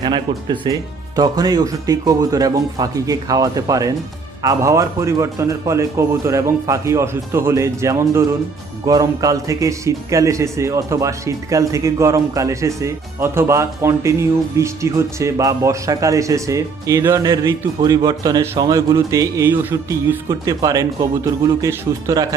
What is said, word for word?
ফেনা করতেছে, তখন এই ওষুধটি কবুতর এবং পাখিকে খাওয়াতে পারেন। আবহাওয়ার পরিবর্তনের ফলে কবুতর এবং পাখি অসুস্থ হলে, যেমন ধরুন গরমকাল থেকে শীতকাল এসেছে অথবা শীতকাল থেকে গরমকাল এসেছে অথবা কন্টিনিউ বৃষ্টি হচ্ছে বা বর্ষাকাল এসেছে, এই ধরনের ঋতু পরিবর্তনের সময়গুলোতে এই ওষুধটি ইউজ করতে পারেন কবুতরগুলোকে সুস্থ রাখার